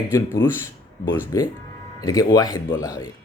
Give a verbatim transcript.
একজন পুরুষ বসবে, এটাকে ওয়াহেদ বলা হয়।